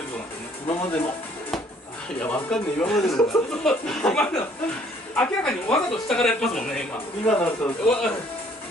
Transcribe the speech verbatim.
今までのいやわかんない今までの今の明らかにわざと下からやってますもんね今今のそうそう